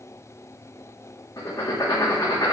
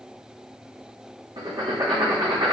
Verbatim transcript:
(no speech)